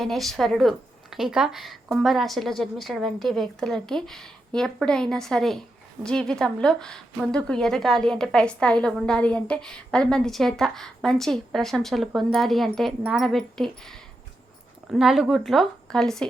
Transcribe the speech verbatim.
శనేశ్వరుడు. ఇక కుంభరాశిలో జన్మించినటువంటి వ్యక్తులకి ఎప్పుడైనా సరే జీవితంలో ముందుకు ఎదగాలి అంటే, పై స్థాయిలో ఉండాలి అంటే, పది మంది చేత మంచి ప్రశంసలు పొందాలి అంటే నానబెట్టి నలుగురిలో కలిసి